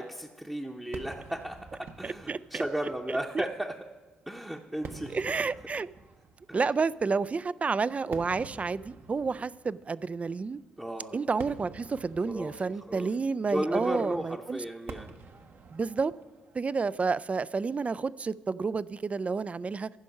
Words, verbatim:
Extremely لا مش هجرب لا انتي لا بس لو في حد عملها وعاش عادي هو حس بادرينالين اه انت عمرك ما هتحسه في الدنيا خرافي فانت خرافي ليه ما ي... you'll never اه know ما يكونش حرفيا يعني بالظبط كده ف... ف... فليه ما ناخدش التجربة دي كده اللي هو نعملها